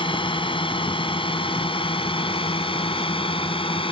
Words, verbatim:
(no speech)